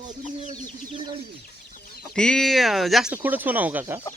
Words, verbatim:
ती जास्त खुडच होणार हो काका.